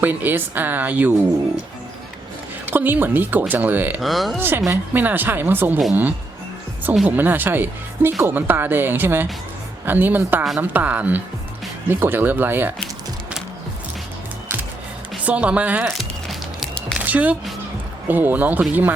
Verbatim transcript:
เป็น เอส อาร์ อยู่คนนี้เหมือนนิโกะจังเลยใช่ไหมไม่น่าใช่มั้งทรงผมทรงผมไม่น่าใช่นิโกะมันตาแดงใช่ไหมอันนี้มันตาน้ำตาลนิโกะจากเลิฟไลท์อ่ะซองต่อมาฮะชึบโอ้โหน้องคนนี้มา